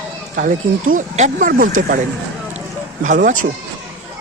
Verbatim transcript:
তাহলে কিন্তু একবার বলতে পারেন ভালো আছো।